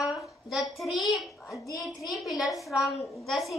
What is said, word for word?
The three, the three pillars from the